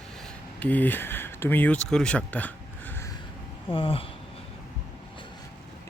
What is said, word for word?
की तुम्ही यूज करू शकता.